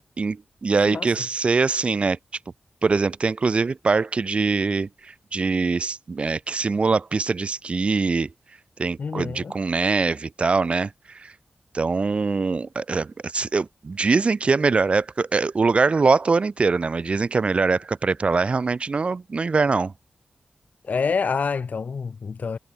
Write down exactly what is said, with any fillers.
em- e aí que eu Nossa. sei assim, né? Tipo, por exemplo, tem inclusive parque de, de é, que simula pista de esqui, tem co- de Uhum. com neve e tal, né? Então, é, é, eu- dizem que a melhor época, é, o lugar lota o ano inteiro, né? Mas dizem que a melhor época para ir para lá é realmente no, no inverno. É, ah, então, então